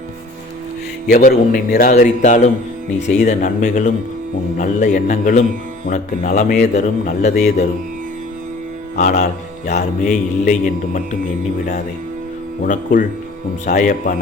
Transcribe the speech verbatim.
எவர் உன்னை நிராகரித்தாலும் நீ செய்த நன்மைகளும் உன் நல்ல எண்ணங்களும் உனக்கு நலமே தரும், நல்லதே தரும். ஆனால் யாருமே இல்லை என்று மட்டும் எண்ணிவிடாதே. உனக்குள் உன் சாயப்பா